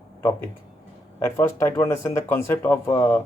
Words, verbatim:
topic. At first, try to understand the concept of uh,